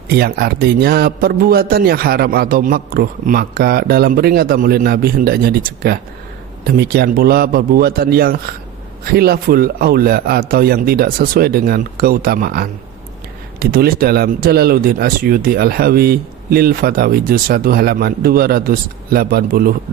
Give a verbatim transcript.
yang artinya perbuatan yang haram atau makruh, maka dalam peringatan Maulid Nabi hendaknya dicegah. Demikian pula perbuatan yang khilaful aula atau yang tidak sesuai dengan keutamaan. Ditulis dalam Jalaluddin Asyuti Al-Hawi Lil Fatawi juz satu halaman dua ratus delapan puluh